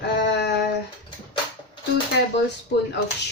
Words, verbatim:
uh, two tablespoons of